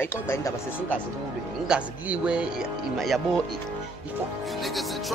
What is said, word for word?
Ayixoxa indaba sesingazikulo ingazi kuliwe yabo